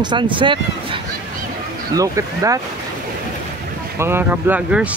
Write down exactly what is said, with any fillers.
Sunset. Look at that, mga ka-vloggers.